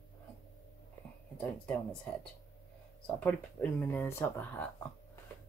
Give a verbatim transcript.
Don't stay on his head. So I'll probably put him in his other hat.